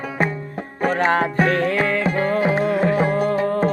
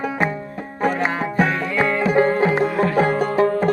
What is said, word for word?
Radhe